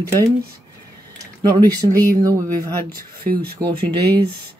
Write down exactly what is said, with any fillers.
times. Not recently, even though we've had a few scorching days.